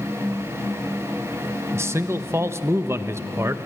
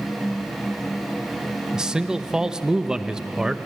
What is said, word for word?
A single false move on his part